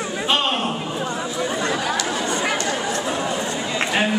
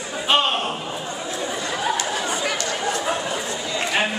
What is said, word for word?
Oh.